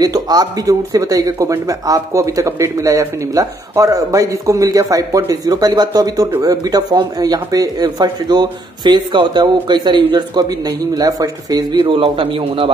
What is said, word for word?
ये तो आप भी जरूर से बताइएगा कमेंट में आपको अभी तक अपडेट मिला या फिर नहीं मिला। और भाई जिसको मिल गया फाइव पॉइंट ज़ीरो, पहली बात तो अभी तो बीटा फॉर्म यहाँ पे फर्स्ट जो फेज का होता है वो कई सारे यूजर्स को अभी नहीं मिला है, फर्स्ट फेज भी रोल आउट अभी होना